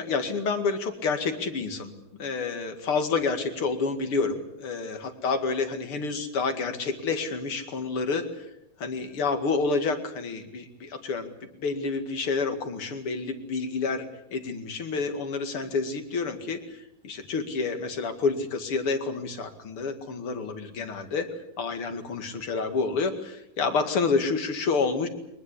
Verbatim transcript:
Ya, şimdi ben böyle çok gerçekçi bir insanım. Eee, fazla gerçekçi olduğumu biliyorum. Eee, hatta böyle, hani, henüz daha gerçekleşmemiş konuları, hani, "Ya, bu olacak." hani, bir bir atıyorum b belli bir bir şeyler okumuşum, belli bilgiler edinmişim ve onları sentezleyip diyorum ki, işte, Türkiye mesela politikası ya da ekonomisi hakkında konular olabilir genelde. Ailemle konuştuğum şeyler bu oluyor. "Ya, baksanıza şu, şu, şu olmuş."